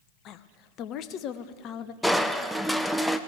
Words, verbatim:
Well, the worst is over with Oliver.